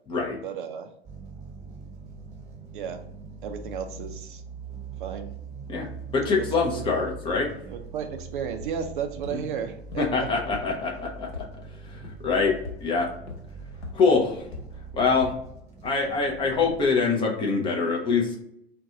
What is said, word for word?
Right. But uh, yeah, everything else is fine. Yeah, but chicks love scars, right? Quite an experience. Yes, that's what I hear. Right. Yeah. Cool. Well, I, I I hope it ends up getting better. At least